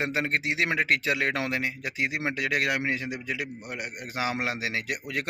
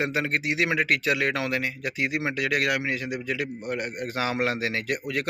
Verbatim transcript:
ਤਿੰਨ ਤਿੰਨ ਕਿ ਤੀਹ ਤੀਹ ਮਿੰਟ ਟੀਚਰ ਲੇਟ ਆਉਂਦੇ ਨੇ ਜਾਂ ਤੀਹ ਤੀਹ ਮਿੰਟ ਜਿਹੜੇ ਐਗਜ਼ਾਮੀਨੇਸ਼ਨ ਦੇ ਵਿੱਚ ਜਿਹੜੇ ਐਗਜ਼ਾਮ ਲੈਂਦੇ ਨੇ, ਜੇ ਉਹ ਜੇਕਰ